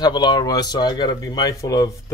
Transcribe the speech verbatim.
have a lot of us, so I gotta be mindful of the